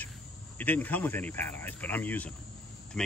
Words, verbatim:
It didn't come with any pad eyes, but I'm using them.